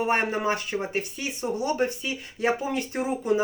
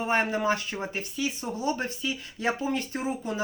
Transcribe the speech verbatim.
Забуваємо намащувати всі суглоби, всі. Я повністю руку на